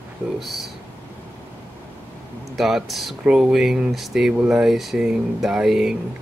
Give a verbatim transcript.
those dots growing, stabilizing, dying.